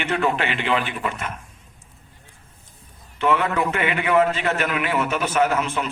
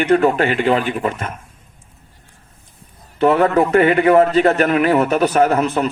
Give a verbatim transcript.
तो डॉक्टर हेडगेवार जी के ऊपर था। तो अगर डॉक्टर हेडगेवार जी का जन्म नहीं होता तो शायद हम